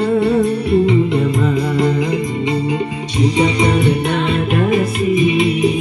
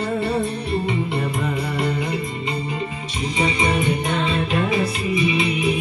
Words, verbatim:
punya mau cinta karena kasih.